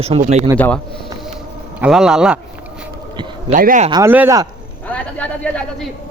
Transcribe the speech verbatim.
সম্ভব না এখানে যাওয়া। আল্লাহ আল্লাহ আল্লাহ যাইবে আমার লয়ে যা।